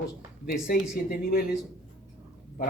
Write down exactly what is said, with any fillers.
de seis siete niveles para